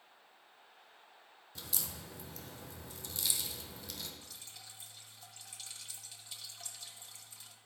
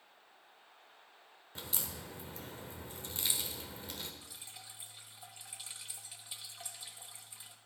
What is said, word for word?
(no speech)